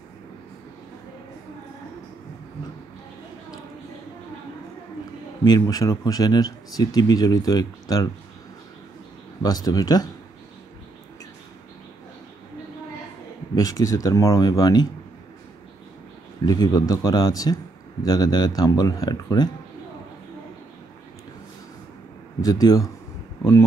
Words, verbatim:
মীর মোশাররফ হোসেনের স্মৃতি বিজড়িত তার বাস্তব এটা, বেশ কিছু তার মরমী বাণী লিপিবদ্ধ করা আছে, জায়গায় জায়গায় থাম্বল অ্যাড করে। যদিও